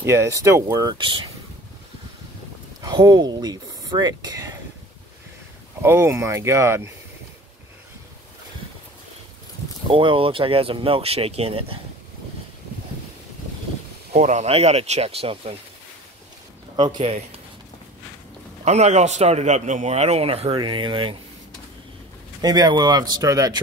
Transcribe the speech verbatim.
Yeah, it still works. Holy frick. Oh my god. Oil looks like it has a milkshake in it. Hold on, I gotta check something. Okay. I'm not gonna start it up no more. I don't want to hurt anything. Maybe I will have to start that truck.